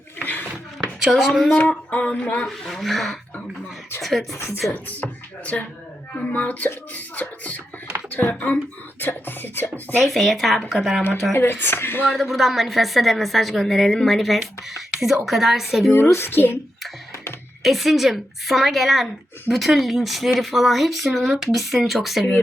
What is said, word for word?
Çalışmanız... Ama ama ama ama tıt tıt tıt ama tıt tıt tıt ama tıt tıt. Neyse yeter bu kadar amatör. Evet. Bu arada buradan Manifest'e de mesaj gönderelim. Manifest, sizi o kadar seviyoruz ki. Esin'cim, sana gelen bütün linçleri falan hepsini unut, biz seni çok seviyoruz.